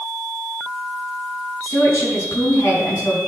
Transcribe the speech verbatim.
Stuart shook his plumed head until